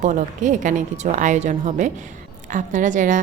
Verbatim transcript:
উপলক্ষে এখানে কিছু আয়োজন হবে। আপনারা যারা